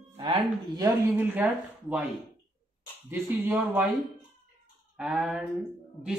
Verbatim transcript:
and here you will get y. This is your y and this